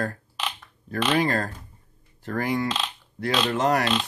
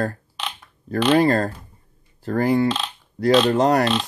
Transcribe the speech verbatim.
your ringer to ring the other lines